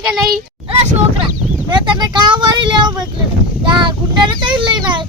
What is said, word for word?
કે નહીં? અરે છોકરા, મેં તને કામ વાળી લેવા મોકલ્યો. આ ગુંડાને તઈ લઈને આવ્યો.